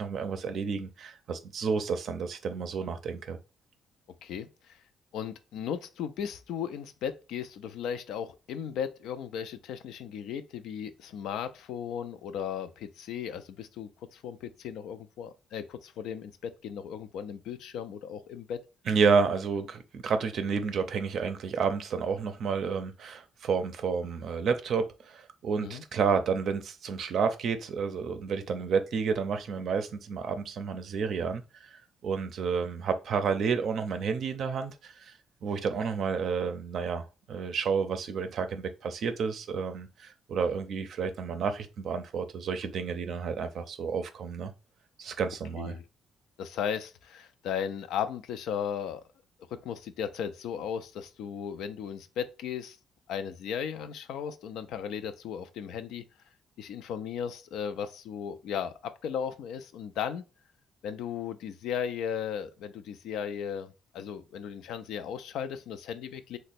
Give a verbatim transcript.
noch mal irgendwas erledigen. Also, so ist das dann, dass ich dann immer so nachdenke. Okay. Und nutzt du, bis du ins Bett gehst oder vielleicht auch im Bett irgendwelche technischen Geräte wie Smartphone oder P C? Also bist du kurz vorm P C noch irgendwo, äh, kurz vor dem ins Bett gehen noch irgendwo an dem Bildschirm oder auch im Bett? Ja, also gerade durch den Nebenjob hänge ich eigentlich abends dann auch noch mal, ähm, vorm vorm, äh, Laptop. Mhm. Und klar, dann, wenn es zum Schlaf geht, also und wenn ich dann im Bett liege, dann mache ich mir meistens immer abends noch mal 'ne Serie an und, ähm, habe parallel auch noch mein Handy in der Hand, wo ich dann auch noch mal, ähm, na ja, äh, schaue, was über den Tag hinweg passiert ist, ähm, oder irgendwie vielleicht noch mal Nachrichten beantworte, solche Dinge, die dann halt einfach so aufkommen, ne? Das ist ganz normal. Okay. Das heißt, dein abendlicher Rhythmus sieht derzeit so aus, dass du, wenn du ins Bett gehst, eine Serie anschaust und dann parallel dazu auf dem Handy dich informierst, äh, was so, ja, abgelaufen ist. Und dann, wenn du die Serie wenn du die Serie also, wenn du den Fernseher ausschaltest und das Handy weglegst,